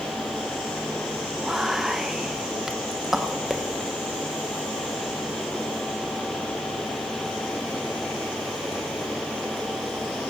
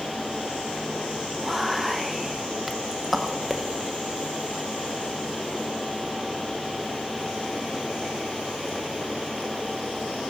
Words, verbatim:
wide open.